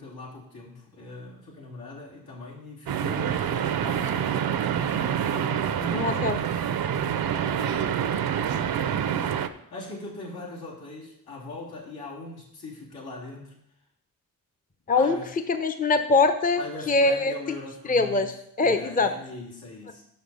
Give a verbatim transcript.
teve lá há pouco tempo, uh, foi com a namorada e também e fez... Acho que aquilo tem vários hotéis à volta e há um específico lá dentro. Há um que fica mesmo na porta, que é cinco estrelas. É, exato. É isso, é isso.